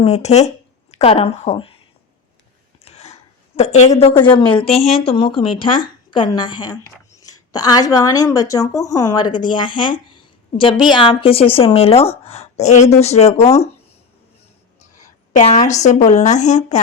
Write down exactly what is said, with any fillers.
मीठे कर्म हो। तो एक दो को जब मिलते हैं तो मुख मीठा करना है। तो आज बाबा ने हम बच्चों को होमवर्क दिया है, जब भी आप किसी से मिलो तो एक दूसरे को प्यार से बोलना है। प्यार